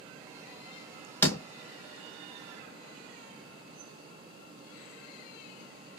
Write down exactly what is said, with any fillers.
(no speech)